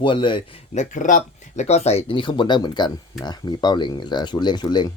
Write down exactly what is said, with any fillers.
ควรเลยนะครับแล้วก็ใส่นี่ข้างบนได้เหมือนกันนะมีเป้าเล็งศูนย์เล็งศูนย์เล็ง